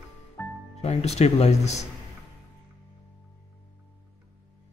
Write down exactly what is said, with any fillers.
trying to stabilize this.